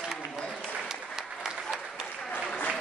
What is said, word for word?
Simon White.